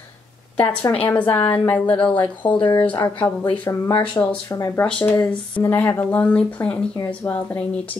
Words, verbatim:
That's from Amazon. My little like holders are probably from Marshalls for my brushes. And then I have a lonely plant in here as well that I need to